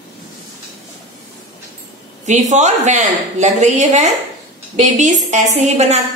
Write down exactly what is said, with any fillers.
V for van, लग रही है वैन। बेबीज ऐसे ही बनाते